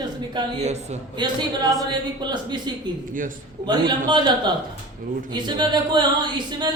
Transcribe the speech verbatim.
निकालिए एसी बराबर A B plus B C कीजिए, वो बड़ी लंबा जाता था। इसमें देखो यहाँ इसमें